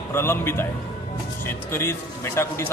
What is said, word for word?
प्रलंबित आहे. शेतकरी मेटाकुटी